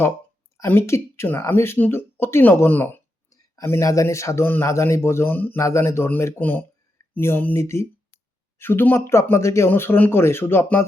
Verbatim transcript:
আমি কিচ্ছু না, আমি শুধু অতি নগণ্য। আমি না জানি সাধন, না জানি ভজন, না জানি ধর্মের কোনো নিয়ম নীতি। শুধুমাত্র আপনাদেরকে অনুসরণ করে শুধু আপনার